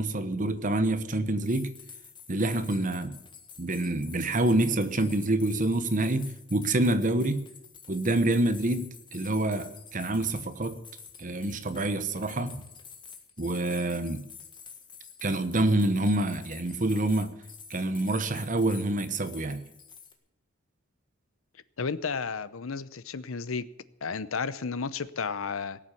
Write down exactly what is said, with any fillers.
نوصل لدور الثمانيه في الشامبيونز ليج، اللي احنا كنا بن بنحاول نكسب الشامبيونز ليج ويوصل نص نهائي، وكسبنا الدوري قدام ريال مدريد اللي هو كان عامل صفقات مش طبيعيه الصراحه، وكان قدامهم ان هم يعني المفروض ان هم كان المرشح الاول ان هم يكسبوا يعني. طب انت بمناسبة الشامبيونز ليج، انت عارف ان الماتش بتاع